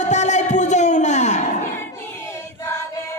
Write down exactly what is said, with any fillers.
मातालाई पुजाउला